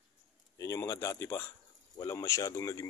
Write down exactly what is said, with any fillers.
Yan yung mga dati pa. Walang masyadong naging